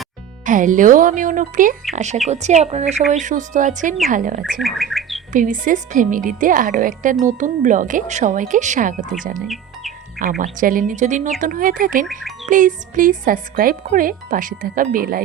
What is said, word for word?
Hello, আমি অনুপ্রিয়া। আশা করছি আপনারা সবাই সুস্থ আছেন, ভালো আছেন। প্রিন্সেস ফ্যামিলিতে আরও একটা নতুন ব্লগে সবাইকে স্বাগত জানাই। আমার চ্যানেলে যদি নতুন হয়ে থাকেন প্লিজ প্লিজ সাবস্ক্রাইব করে পাশে থাকা বেল